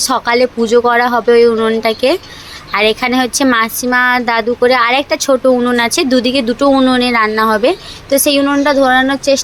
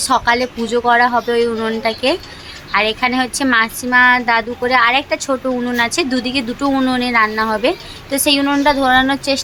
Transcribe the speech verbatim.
সকালে পুজো করা হবে ওই উনুনটাকে। আর এখানে হচ্ছে মাসিমা দাদু করে আরেকটা ছোট উনুন আছে, দুদিকে দুটো উনুনে রান্না হবে। তো সেই উনুনটা ধরানোর চেষ্টা